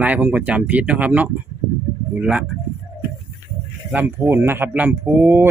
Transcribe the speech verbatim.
นายผมก็จำผิดนะครับเนาะบุญละลำพูนนะครับลำพูน